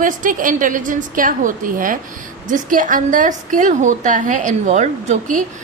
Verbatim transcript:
Linguistic intelligence क्या होती है? जिसके अंदर स्किल होता है इन्वॉल्व, जो कि